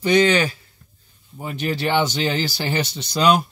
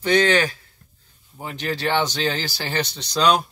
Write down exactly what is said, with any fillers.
Fê, bom dia de A a Z aí, sem restrição.